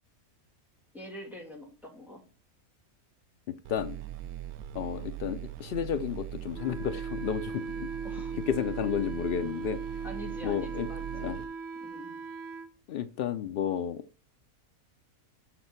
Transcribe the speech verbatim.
예를 들면 어떤 거? 일단 어 일단 시대적인 것도 좀 생각을 해보면 너무 좀 깊게 생각하는 건지 모르겠는데 아니지 뭐 아니지 일, 맞지. 아, 음. 일단 뭐